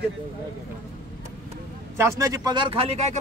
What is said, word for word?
शासनाची पगार खाली काय